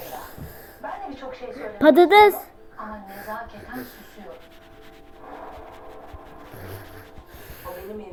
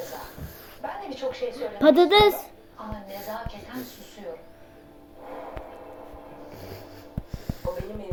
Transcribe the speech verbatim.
Ben de birçok şey söylemek Patates. Ama nezaketen susuyorum. O benim